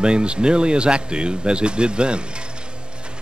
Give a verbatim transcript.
remains nearly as active as it did then.